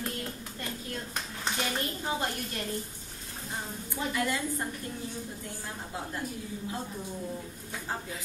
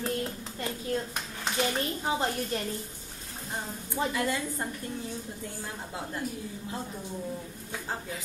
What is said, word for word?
Thank you. Jenny, how about you, Jenny? Um, what I learned something new today, ma'am, about that, how to look up your